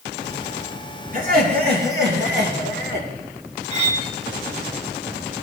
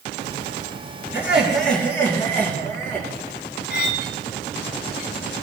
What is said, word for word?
(no speech)